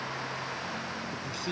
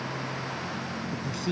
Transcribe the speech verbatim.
But you see,